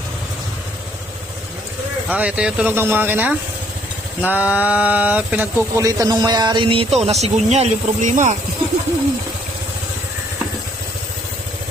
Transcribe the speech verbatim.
Ah, ito yung tunog ng makina na pinagkukulitan ng may-ari nito na si Gunyal yung problema.